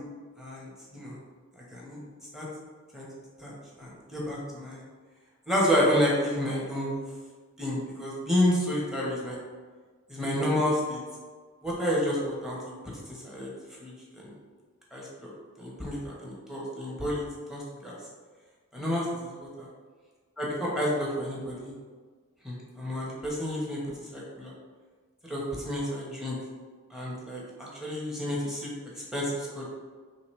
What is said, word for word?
and you know I can start trying to detach and get back to my. And that's why I don't like leaving my own thing because being solitary is my is my normal state. Water is just water until you put it inside the fridge, then ice block, then you bring it out, then you toss, then you boil it, it turns to gas. My normal state is water. If I become ice block for anybody, hmm, I'm the person using me put inside cooler instead of putting me inside drink and like actually using it to sip expensive scotch.